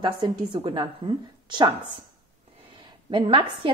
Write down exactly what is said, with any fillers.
Das sind die sogenannten Chunks. Wenn Max jetzt